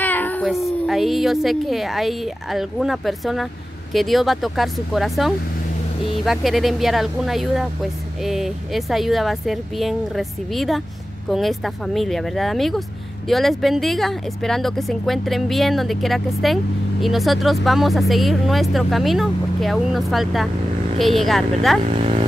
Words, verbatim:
Pues ahí yo sé que hay alguna persona que Dios va a tocar su corazón y va a querer enviar alguna ayuda, pues eh, esa ayuda va a ser bien recibida con esta familia, ¿verdad, amigos? Dios les bendiga, esperando que se encuentren bien donde quiera que estén, y nosotros vamos a seguir nuestro camino porque aún nos falta que llegar, ¿verdad?